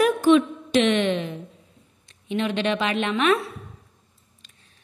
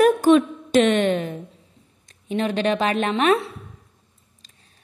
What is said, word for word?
Good. இன்னொரு தடவை பாடலாமா?